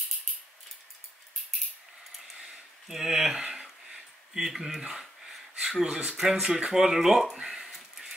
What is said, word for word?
Yeah, eating through this pencil quite a lot.